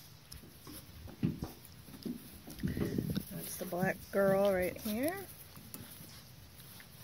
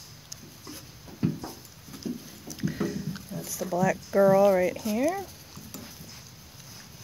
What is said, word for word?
That's the black girl right here.